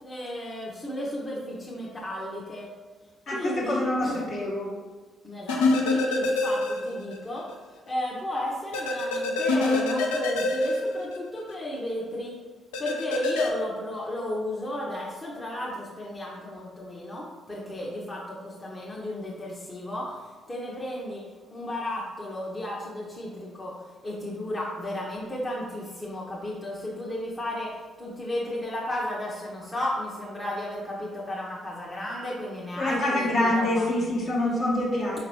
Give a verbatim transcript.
eh, sulle superfici metalliche. Ah, queste cose non le sapevo. Esatto, quindi di fatto ti dico, eh, può essere veramente molto utile, soprattutto per i vetri, perché io lo, lo uso adesso, tra l'altro spendi anche molto meno, perché di fatto costa meno di un detersivo, te ne prendi un barattolo di acido citrico e ti dura veramente tantissimo, capito? Se tu devi fare tutti i vetri della casa, adesso non so, mi sembra di aver capito che era una casa grande, quindi neanche una casa grande, sì, sì, sono, sono due piani.